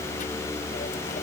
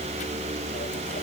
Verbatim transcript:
(no speech)